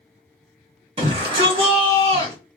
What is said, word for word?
Come on!